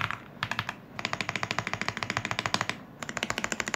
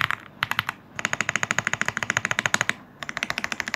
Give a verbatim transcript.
(no speech)